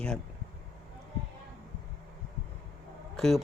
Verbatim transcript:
ครับคือ